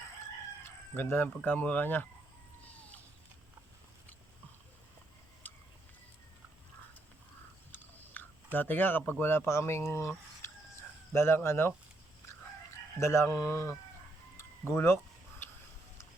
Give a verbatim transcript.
Ganda ng pagkamura niya. Dati nga kapag wala pa kaming dalang ano, dalang gulok,